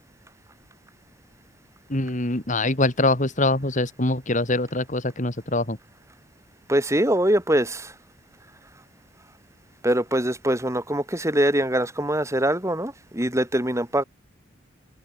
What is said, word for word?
Mm, ah, igual trabajo es trabajo, o sea, es como quiero hacer otra cosa que no sea trabajo. Pues sí, obvio, pues, pero pues después uno como que se le darían ganas como de hacer algo, ¿no? Y le terminan pagando.